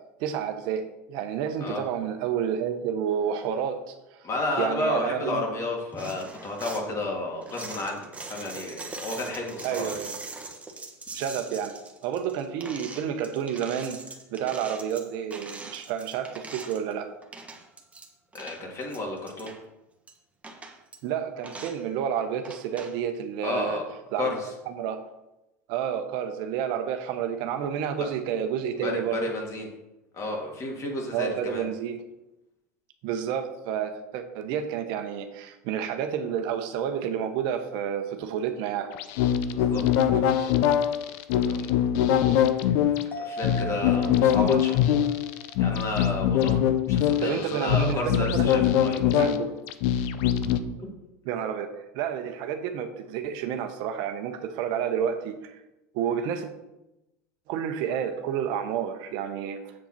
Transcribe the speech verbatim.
تسع أجزاء، يعني لازم تتابعه اه من الأول للآخر وحوارات. ما انا انا يعني بقى بحب أنا العربيات، فكنت بتابعه كده غصب عني، فاهم يعني. هو كان حلو أيوه الصراحه. شغف يعني. هو برضه كان في فيلم كرتوني زمان بتاع العربيات دي، مش فا... مش عارف تفتكره ولا لأ. آه، كان فيلم ولا كرتون؟ لا كان فيلم اللي هو العربيات السباق ديت ال- اه العربيات كارز. الحمراء. اه كارز، اللي هي العربية الحمراء دي كان عاملوا منها جزء اه ك- جزء تاني باري باري برضه. بنزين. اه في في جزء اه ثالث فرق كمان. بنزين بالظبط. ف- فديت كانت يعني من الحاجات ال- او الثوابت اللي موجودة في في طفولتنا يعني. بالظبط. افلام كده صعبة تشوف. يعني انا والله مش طب هتصدقني، انت بس من انا الافلام اللي كارز ده لسه شايفه قريب. بتحبها يا نهار ابيض. لا دي الحاجات دي ما بتتزهقش منها الصراحة، يعني ممكن تتفرج عليها دلوقتي وبتناسب كل الفئات كل الأعمار يعني.